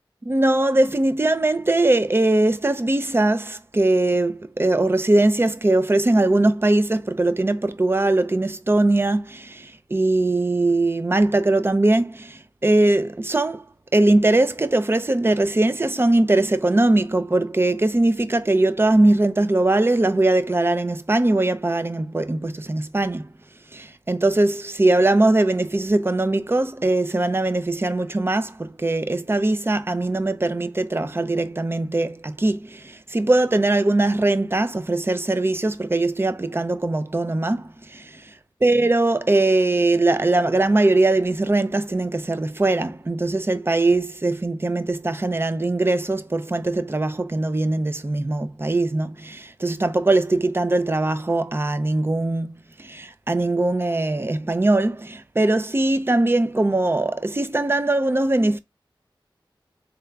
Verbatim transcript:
No, definitivamente eh, estas visas que, eh, o residencias que ofrecen algunos países, porque lo tiene Portugal, lo tiene Estonia y Malta creo también, eh, son, el interés que te ofrecen de residencia son interés económico, porque ¿qué significa? Que yo todas mis rentas globales las voy a declarar en España y voy a pagar en impu- impuestos en España. Entonces, si hablamos de beneficios económicos, eh, se van a beneficiar mucho más porque esta visa a mí no me permite trabajar directamente aquí. Sí puedo tener algunas rentas, ofrecer servicios porque yo estoy aplicando como autónoma, pero eh, la, la gran mayoría de mis rentas tienen que ser de fuera. Entonces el país definitivamente está generando ingresos por fuentes de trabajo que no vienen de su mismo país, ¿no? Entonces tampoco le estoy quitando el trabajo a ningún a ningún eh, español, pero sí también como, sí están dando algunos beneficios